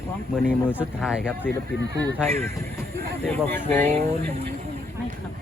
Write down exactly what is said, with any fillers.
มือนี้มือสุดท้ายครับศิลปินผู้ไทยเรียกว่าโฟน